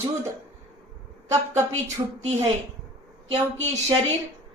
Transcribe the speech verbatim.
वजूद कप कपी छूटती है, क्योंकि शरीर